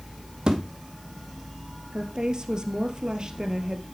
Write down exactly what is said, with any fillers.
Her face was more flushed than it had